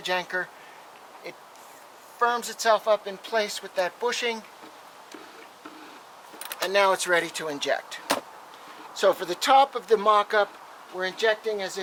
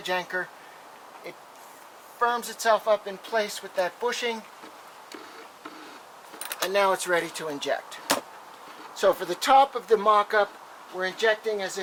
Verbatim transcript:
anchor. It firms itself up in place with that bushing, and now it's ready to inject. So for the top of the mock-up, we're injecting as if